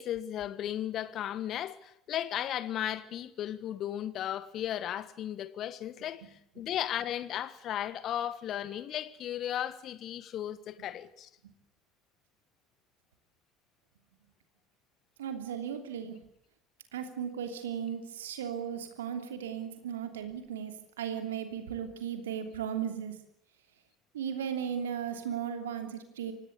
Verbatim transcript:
Is uh, bring the calmness. Like I admire people who don't uh, fear asking the questions. Like they aren't afraid of learning. Like curiosity shows the courage. Absolutely. Asking questions shows confidence, not a weakness. I admire people who keep their promises. Even in uh, small ones, it take